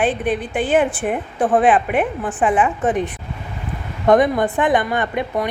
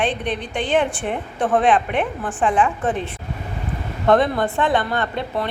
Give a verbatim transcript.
આ ગ્રેવી તૈયાર છે, તો હવે આપણે મસાલા કરીશું। હવે મસાલામાં આપણે પોણી